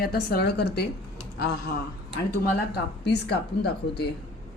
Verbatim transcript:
आता सरळ करते. आहा, आणि तुम्हाला कापीस कापून दाखवते.